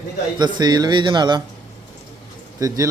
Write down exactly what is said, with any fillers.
ਤਹਿਸੀਲ ਵੀ ਜਨਾਲਾ ਤੇ ਜ਼ਿਲ੍ਹਾ